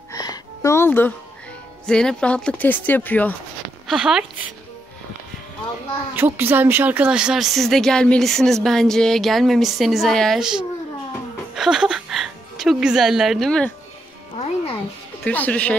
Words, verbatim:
Ne oldu? Zeynep rahatlık testi yapıyor. Hayt. Allah. Çok güzelmiş arkadaşlar. Siz de gelmelisiniz bence. Gelmemişseniz eğer. Çok güzeller değil mi? Aynen. Bir sürü şey